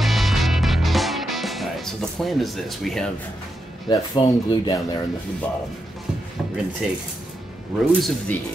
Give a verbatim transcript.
Alright, so the plan is this. We have that foam glued down there in the bottom. We're going to take rows of these.